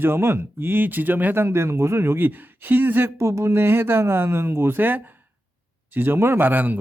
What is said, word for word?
지점은 이 지점에 해당되는 곳은 여기 흰색 부분에 해당하는 곳에 지점을 말하는 거예요.